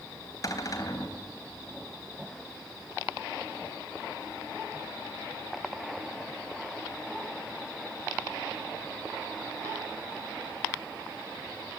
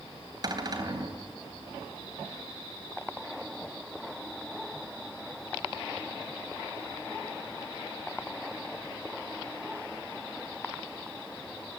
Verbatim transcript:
(no speech)